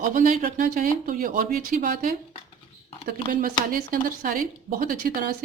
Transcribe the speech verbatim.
Overnight रखना चाहें तो ये और भी अच्छी बात है। तकरीबन मसाले इसके अंदर सारे बहुत अच्छी तरह से